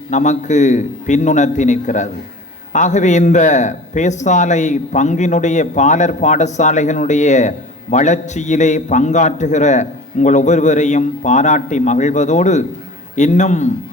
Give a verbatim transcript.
நமக்கு பின்னுணர்த்தி நிற்கிறது. ஆகவே இந்த பேசாலை பங்கினுடைய பாலர் பாடசாலைகளுடைய வளர்ச்சியிலே பங்காற்றுகிற உங்கள் ஒவ்வொருவரையும் பாராட்டி மகிழ்வதோடு இன்னும்